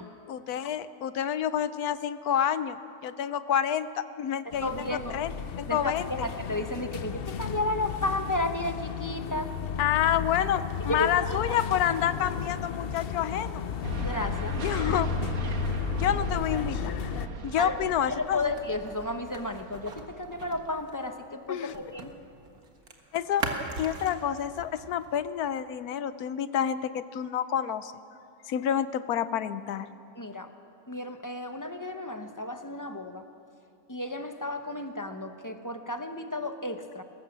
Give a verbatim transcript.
Usted, usted me vio cuando yo tenía cinco años, yo tengo cuarenta, me tengo treinta, tengo veinte. Que te dicen que yo te cambiaba los pampers a ti de chiquita. Ah, bueno, mala suya por andar cambiando muchacho ajeno. Gracias. Yo, yo no te voy a invitar. Yo opino eso. No de eso, son a mis hermanitos. Yo sí te cambiaba los pampers, así que ponte bien. Eso, y otra cosa, eso es una pérdida de dinero. Tú invitas a gente que tú no conoces, simplemente por aparentar. Mira, mi, eh, una amiga de mi hermana estaba haciendo una boda y ella me estaba comentando que por cada invitado extra